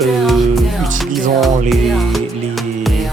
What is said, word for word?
euh, utilisant les, les